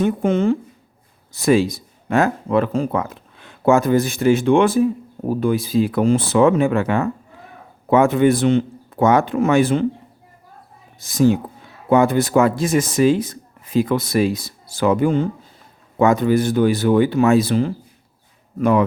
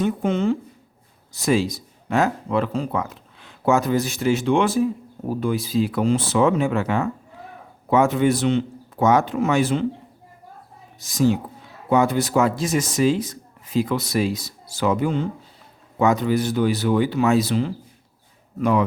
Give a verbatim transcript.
cinco com um, seis, né? Agora com quatro. quatro vezes três, doze. O dois fica, um sobe, né, para cá. quatro vezes um, quatro, mais um, cinco. quatro vezes quatro, dezesseis, fica o seis, sobe o um. quatro vezes dois, oito, mais um, nove.